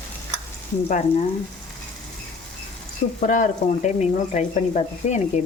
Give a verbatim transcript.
பாருங்கள், சூப்பராக இருக்கும். டைம் நீங்களும் ட்ரை பண்ணி பார்த்துட்டு எனக்கு